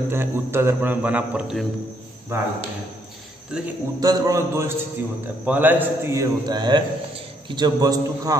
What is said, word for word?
है उत्तर दर्पण में बना प्रतिबिंब बाहर लेते हैं। तो देखिए उत्तर दर्पण में दो स्थिति होता है। पहला स्थिति ये होता है कि जब वस्तुखा